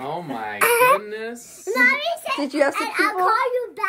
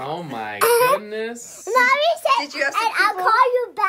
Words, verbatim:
Oh my goodness. Mommy said, did you have some and people? I'll call you back.